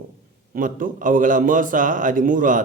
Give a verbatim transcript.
ಮತ್ತು ಅವುಗಳ ಮ ಸಹ ಹದಿಮೂರು ಆದ